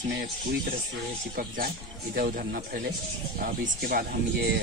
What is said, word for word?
में पूरी तरह से चिपक जाए, इधर उधर न फैले। अब इसके बाद हम ये